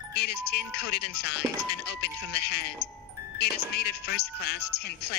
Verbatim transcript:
It is tin-coated inside and opened from the head. It is made of first-class tin plate.